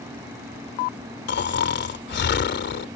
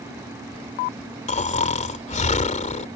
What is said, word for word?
(no speech)